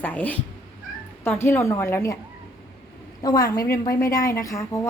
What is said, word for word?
ใสตอนที่เรานอนแล้วเนี่ยระวังไม่ไม่ไม่ได้นะคะเพราะว่า